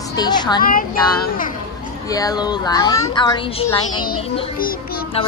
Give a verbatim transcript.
station ng Yellow Line, Orange Line I mean.